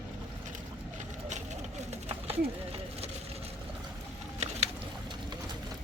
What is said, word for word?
Hı.